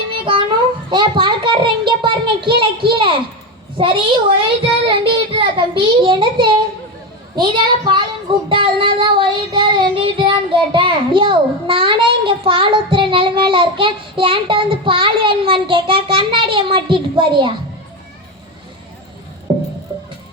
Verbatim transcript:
காணோம். ஏ பால்காரர் எங்க பாருங்க, கீழே கீழே. சரி ஒரு லிட்டர் ரெண்டு லிட்டரா தம்பி? என்னது நீ தானே பாலுன்னு கூப்பிட்டா, அதனால தான் ஒரு லிட்டர் ரெண்டு லிட்டரான்னு கேட்டேன். யோ நானே இங்கே பால் ஊற்றுற நிலைமையில இருக்கேன், என்கிட்ட வந்து பால் வேணுமான்னு கேட்க கண்ணாடியை மாட்டிட்டு பாரியா?